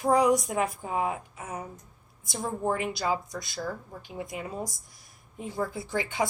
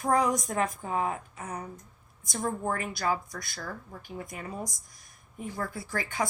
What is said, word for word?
pros that I've got, um, it's a rewarding job for sure, working with animals. You work with great customers.